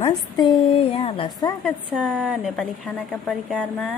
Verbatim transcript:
नमस्ते, यहाँलाई स्वागत छ नेपाली खानाका परिकारमा।